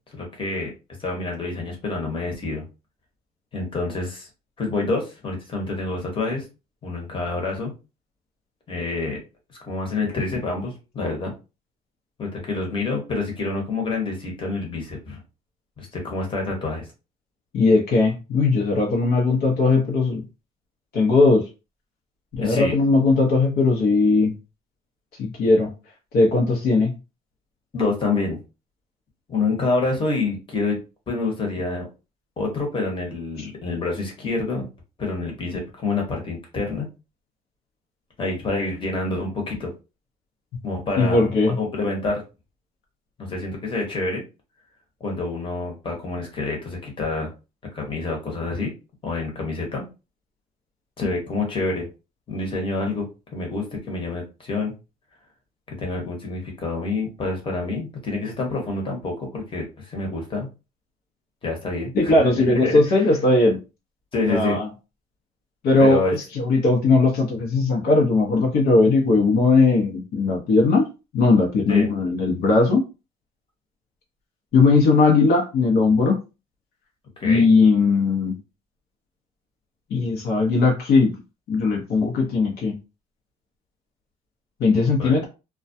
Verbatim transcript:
Solo que estaba mirando diseños, pero no me decido. Entonces, pues voy dos. Ahorita solamente tengo dos tatuajes, uno en cada brazo. Eh, es como más en el tríceps ambos, la verdad. Ahorita que los miro, pero si quiero uno como grandecito en el bíceps. ¿Usted cómo está de tatuajes? ¿Y de qué? Uy, yo hace rato no me hago un tatuaje, pero sí- tengo dos. Ya hace rato no Sí, me hago un tatuaje, pero sí, sí quiero. ¿Usted cuántos tiene? dos también. Uno en cada brazo y quiero, pues me gustaría otro, pero en el, en el brazo izquierdo, pero en el bíceps, como en la parte interna. Ahí para ir llenando un poquito, como ¿Y por para, para qué? complementar. No sé, siento que se ve chévere cuando uno va como en esqueleto, se quita la camisa o cosas así, o en camiseta. Se ve como chévere. Un diseño de algo que me guste, que me llame la atención, que tenga algún significado a mí, para, para mí. No tiene que ser tan profundo tampoco, porque pues, si me gusta, ya está bien. Sí, claro, si le gusta a usted, ya está bien. Sí, sí, sí. Ah, pero Pero es es, que ahorita último los tatuajes están caros. Yo me acuerdo que yo averigué uno en, en la pierna, no en la pierna, sí, en el brazo. Yo me hice un águila en el hombro ok, y, y esa águila que yo le pongo que tiene que veinte vale. centímetros.